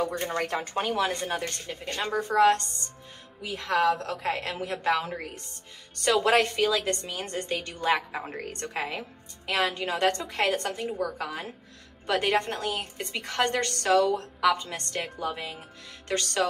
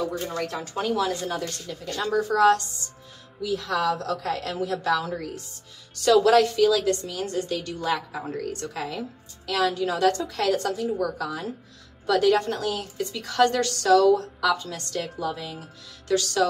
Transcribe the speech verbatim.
We're gonna write down twenty-one is another significant number for us. We have, okay, and we have boundaries. So what I feel like this means is they do lack boundaries, okay? And you know, that's okay, that's something to work on, but they definitely, it's because they're so optimistic, loving, they're so